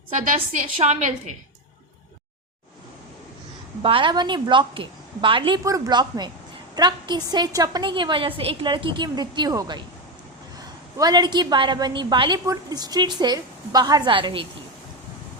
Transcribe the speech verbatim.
सदस्य शामिल थे। बाराबनी ब्लॉक के बालीपुर ब्लॉक में ट्रक से चपने की वजह से एक लड़की की मृत्यु हो गई। वह लड़की बाराबनी बालीपुर स्ट्रीट से बाहर जा रही थी।